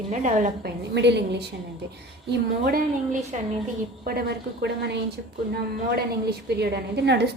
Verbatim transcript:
కింద డెవలప్ అయింది middle English అనేది. ఈ మోడర్న్ ఇంగ్లీష్ అనేది ఇప్పటి వరకు కూడా మనం ఏం చెప్పుకున్నాం, మోడర్న్ ఇంగ్లీష్ పీరియడ్ అనేది నడుస్తుంది.